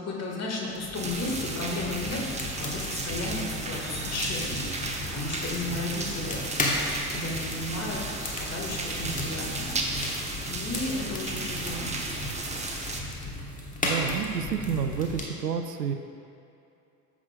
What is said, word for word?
Какой-то, знаешь, на пустом месте проблемы нет, а вот состояние просто шеи. Потому что именно родители тебя не понимают, сказали, что это неправильно. И это очень тяжело. Да, действительно, в этой ситуации